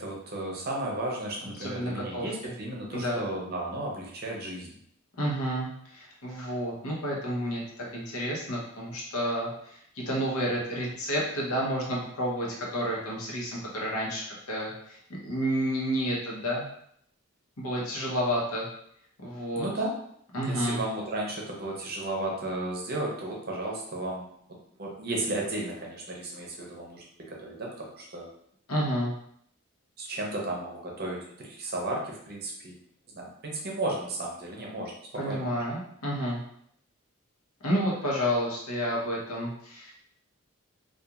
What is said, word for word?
Вот, э, самое важное, что, например, Особенно для меня есть, готовки. это именно то, Да. что, да, оно облегчает жизнь. Мгм. Вот. Ну, поэтому мне это так интересно, потому что какие-то новые рет рецепты, да, можно попробовать, которые там с рисом, которые раньше как-то н не это, да, было тяжеловато. Вот. Ну да, если Мгм. вам вот раньше это было тяжеловато сделать, то вот, пожалуйста, вам вот вот если отдельно, конечно, рис имеется в виду, вам нужно приготовить, да, потому что Мгм. с чем-то там его готовить внутри рисоварки, в принципе, не знаю, в принципе, можно на самом деле, не, можно, спокойно можно. Понимаю. Мгм. Ну вот, пожалуйста, я об этом.